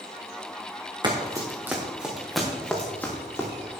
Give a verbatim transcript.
(no speech)